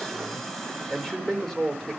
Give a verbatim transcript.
And should make us all take